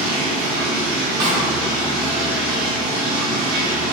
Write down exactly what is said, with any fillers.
(no speech)